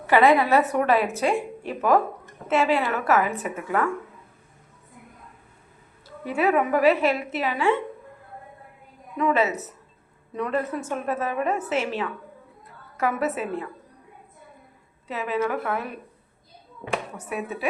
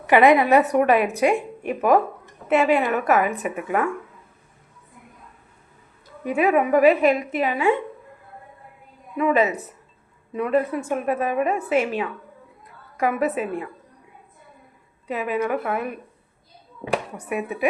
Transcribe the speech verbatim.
கடாய் நல்லா சூடாயிருச்சு. இப்போது தேவையான அளவுக்கு ஆயில் சேர்த்துக்கலாம். இது ரொம்பவே ஹெல்த்தியான நூடுல்ஸ். நூடுல்ஸ்னு சொல்கிறத விட சேமியா, கம்பு சேமியா. தேவையான அளவுக்கு ஆயில் சேர்த்துட்டு